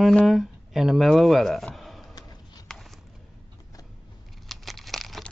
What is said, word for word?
and a Meloetta.